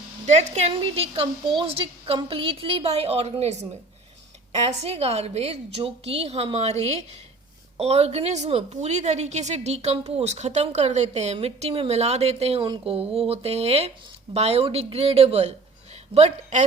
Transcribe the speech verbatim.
that can be decomposed completely by organism. ऐसे garbage जो कि हमारे ऑर्गेनिज्म पूरी तरीके से डिकम्पोज खत्म कर देते हैं, मिट्टी में मिला देते हैं उनको, वो होते हैं बायोडिग्रेडेबल. बट